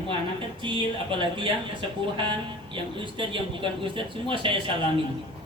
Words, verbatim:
Semua anak kecil, apalagi yang kesepuhan, yang ustadz, yang bukan ustadz, semua saya salamin.